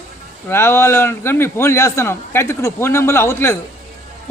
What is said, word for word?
రావాలని మీ ఫోన్ చేస్తున్నాం, అయితే ఇక్కడ ఫోన్ నెంబర్లు అవట్లేదు.